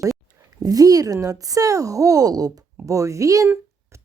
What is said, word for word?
Вірно, це голуб, бо він